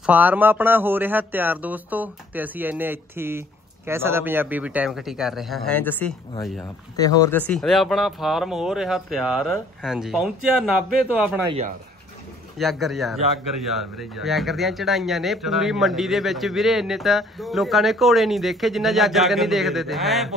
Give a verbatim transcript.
farm ਆਪਣਾ ਹੋ ਰਿਹਾ ਤਿਆਰ ਦੋਸਤੋ ਤੇ ਅਸੀਂ ਇਹਨੇ ਇੱਥੇ ਕਹਿ ਸਕਦਾ ਪੰਜਾਬੀ ਵੀ ਟਾਈਮ ਕੱਟੀ ਕਰ ਰਹੇ ਹਾਂ ਹੈ ਜੱਸੀ ਤੇ ਹੋਰ ਜੱਸੀ ਆਪਣਾ ਫਾਰਮ ਹੋ ਰਿਹਾ ਤਿਆਰ ਹਾਂਜੀ ਪਹੁੰਚਿਆ ਨਾਭੇ ਤੋਂ ਆਪਣਾ ਯਾਰ ਜਾਗਰ ਯਾਰ ਜਾਗਰ ਯਾਰ ਵੀਰੇ ਜਾਗਰ ਦੀਆਂ ਚੜਾਈਆਂ ਨੇ ਪੂਰੀ ਮੰਡੀ ਦੇ ਵਿੱਚ ਵੀਰੇ ਇੰਨੇ ਤਾਂ ਲੋਕਾਂ ਨੇ ਘੋੜੇ ਨਹੀਂ ਦੇਖੇ ਜਿੰਨਾ ਜਾਗਰ ਕਰਨੀ ਦੇਖਦੇ ਤੇ